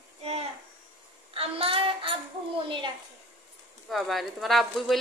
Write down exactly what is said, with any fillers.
আমার আব্বু মনে রাখে। বাবা রে, তোমার আব্বুই বলে